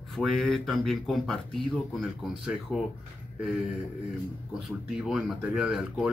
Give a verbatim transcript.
Fue también compartido con el Consejo eh, eh, Consultivo en materia de alcohol.